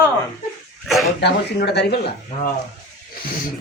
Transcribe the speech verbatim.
Double চিহ্নটা দাঁড়িয়ে ফেললা।